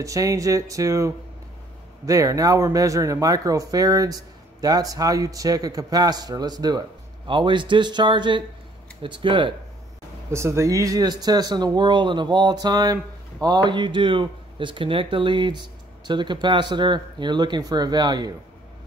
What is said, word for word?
change it to there. Now we're measuring in microfarads. That's how you check a capacitor. Let's do it. Always discharge it. It's good. This is the easiest test in the world and of all time. All you do is connect the leads to the capacitor and you're looking for a value.